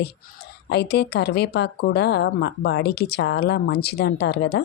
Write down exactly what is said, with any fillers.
అయితే కరివేపాకు కూడా బాడీకి చాలా మంచిది అంటారు కదా.